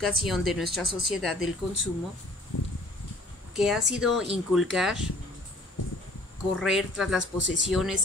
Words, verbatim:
modificación de nuestra sociedad del consumo, que ha sido inculcar, correr tras las posesiones